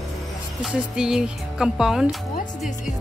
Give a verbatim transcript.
This is the compound. What's this? Is